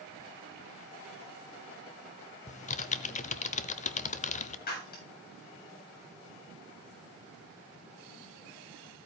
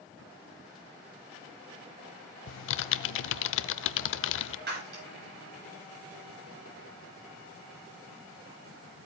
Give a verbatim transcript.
(no speech)